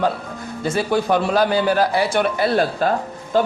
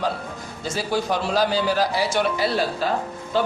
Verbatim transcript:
जैसे कोई फार्मूला में मेरा एच और एल लगता तब